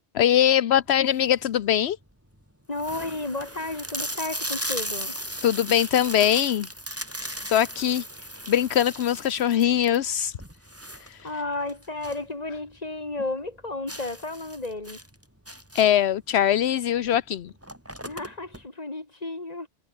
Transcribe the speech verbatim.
Oiê, boa tarde, amiga, tudo bem? Oi, boa tarde, tudo certo contigo? Tudo bem também. Tô aqui brincando com meus cachorrinhos. Ai, sério, que bonitinho. Me conta, qual é o nome deles? É, o Charles e o Joaquim. Ai, que bonitinho.